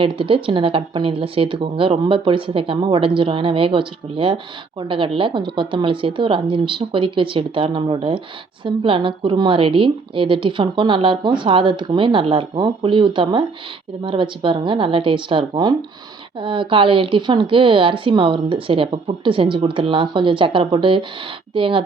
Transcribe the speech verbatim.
எடுத்துகிட்டு சின்னதாக கட் பண்ணி இதில் சேர்த்துக்கோங்க. ரொம்ப பொடிசு சேர்க்காமல் உடஞ்சிரும், ஏன்னா வேக வச்சுருக்கோம் இல்லையா கொண்டக்கடலை. கொஞ்சம் கொத்தமல்லி சேர்த்து ஒரு அஞ்சு நிமிஷம் கொதிக்க வச்சு எடுத்தால் நம்மளோட சிம்பிளான குருமா ரெடி. இது டிஃபனுக்கும் நல்லாயிருக்கும், சாதத்துக்குமே நல்லாயிருக்கும். புளி ஊற்றாமல் இது மாதிரி வச்சு பாருங்கள், நல்லா டேஸ்ட்டாக இருக்கும். காலையில் டிஃபனுக்கு அரிசி மாவு இருந்து சரி அப்போ புட்டு செஞ்சு கொடுத்துடலாம். கொஞ்சம் சக்கரை போட்டு தேங்காய்